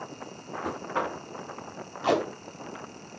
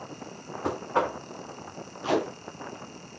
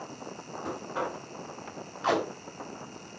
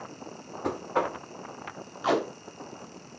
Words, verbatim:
(no speech)